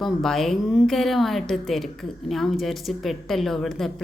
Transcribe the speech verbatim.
ഇപ്പം ഭയങ്കരമായിട്ട് തിരക്ക്. ഞാൻ വിചാരിച്ച് പെട്ടല്ലോ, ഇവിടുന്ന്